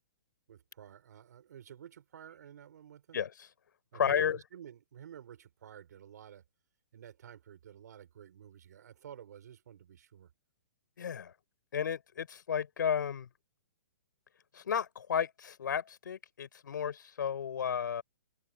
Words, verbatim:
With Pryor, uh uh, is it Richard Pryor in that one with him? Yes. Okay, Pryor 'cause him and him and Richard Pryor did a lotta in that time period, did a lotta great movies together. I thought it was, I just wanted to be sure. Yeah, and it it's like, um it's not quite slapstick, it's more so, uh